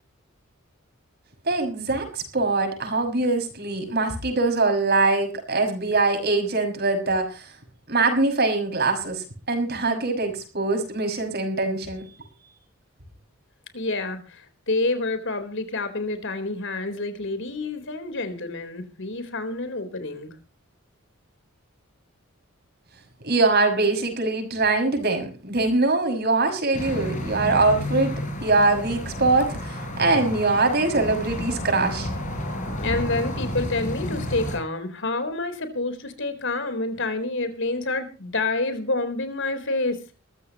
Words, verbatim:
The exact spot, obviously, mosquitoes are like F B I agent with uh, magnifying glasses and target exposed mission's intention. Yeah, they were probably clapping their tiny hands like, ladies and gentlemen, we found an opening. You are basically trained them. They know your schedule, your outfit, your weak spots, and you are their celebrity's crush. And then people tell me to stay calm. How am I supposed to stay calm when tiny airplanes are dive bombing my face?